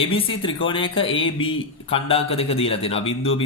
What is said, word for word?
A B C ත්‍රිකෝණයක A B ඛණ්ඩාංක දෙක දීලා තියෙනවා.